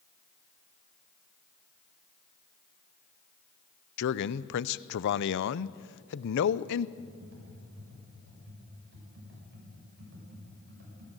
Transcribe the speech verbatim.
Jurgen, Prince Travanion, had no in